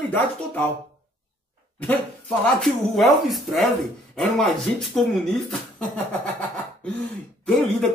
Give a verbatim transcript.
unidade total. Falar que o Elvis Presley era um agente comunista. Quem lida